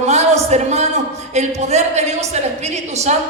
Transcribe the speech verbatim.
Amados hermanos, el poder de Dios, el Espíritu Santo,